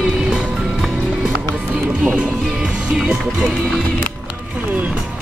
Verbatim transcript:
Вот, вот, вот, вот, вот.